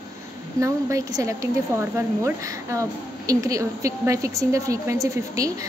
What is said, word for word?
Now by selecting the forward mode, uh, increase by fixing the frequency fifty,